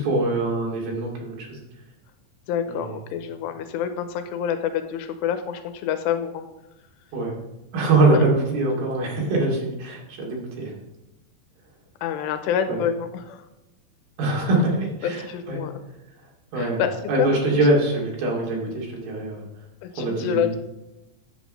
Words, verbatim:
pour, heu, un événement comme autre chose. D'accord, OK, je vois. Mais c'est vrai que vingt-cinq euros la tablette de chocolat, franchement, tu la savoures, hein. Ouais. On l'a pas goûté encore, mais j'ai je viens de goûter. Ah mais elle a intérêt à être Ouais. bonne, hein. Parce que bon, Ouais. heu, Ouais. bah, c'est Ah bah, comme je te dirais, parce que vu que tu as envie de la goûter, je te dirais, heu, bah, prends tu la me petite diras.